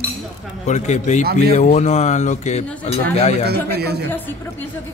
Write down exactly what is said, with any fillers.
Porque pide bono a lo que, a lo que haya. Yo me confío así, pero pienso que